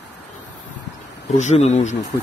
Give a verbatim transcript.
Пружины нужно хоть